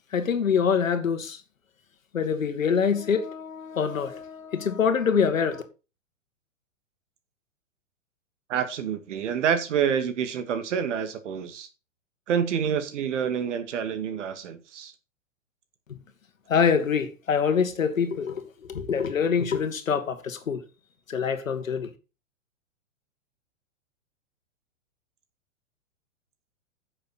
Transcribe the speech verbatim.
I think we all have those, whether we realize it or not. It's important to be aware of them. Absolutely. And that's where education comes in, I suppose. Continuously learning and challenging ourselves. I agree. I always tell people that learning shouldn't stop after school. It's a lifelong journey.